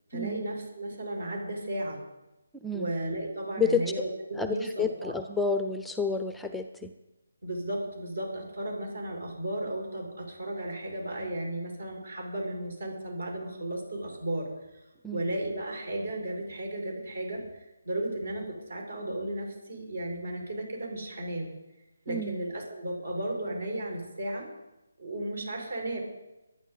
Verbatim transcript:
فالاقي إمم. نفسي مثلًا عدّى ساعة، إمم. والاقي طبعًا عينيّا بتتشغِلي بقى وداني بالحاجات مصدّعة. بالأخبار والصور والحاجات دي. بالضبط، بالضبط، أتفرّج مثلًا على الأخبار أقول طَب أتفرّج على حاجة بقى يعني مثلًا حبّة من مسلسل بعد ما خلّصت الأخبار، إمم. والاقي بقى حاجة جابت حاجة، جابت حاجة، لدرجة إن أنا كنت ساعات أقعد أقول لنفسي يعني ما أنا كده، كده مش هانام، لكن إمم. للأسف بابقى برضه عينيّا على الساعة ومش عارفة أنام.